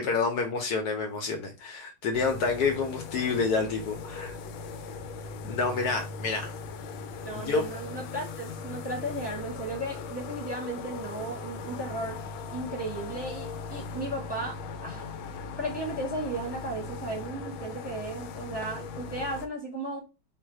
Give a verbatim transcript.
Perdón, me emocioné, me emocioné. Tenía un tanque de combustible ya el tipo. No, mira, mira. No, yo... no, no trates, no trates de llegarme, en serio que definitivamente no, un terror increíble. Y, y mi papá, para que le metiera esas ideas en la cabeza, sabemos lo gente que es, o sea, ustedes hacen así como